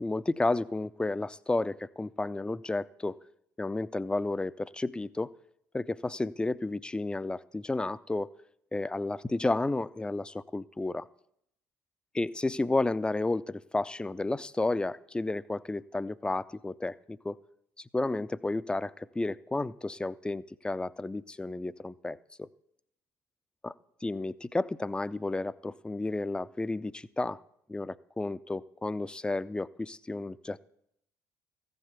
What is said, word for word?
In molti casi comunque la storia che accompagna l'oggetto ne aumenta il valore percepito perché fa sentire più vicini all'artigianato, eh, all'artigiano e alla sua cultura. E se si vuole andare oltre il fascino della storia, chiedere qualche dettaglio pratico o tecnico sicuramente può aiutare a capire quanto sia autentica la tradizione dietro a un pezzo. Ma dimmi, ti capita mai di voler approfondire la veridicità di un racconto quando osservi o acquisti un oggetto?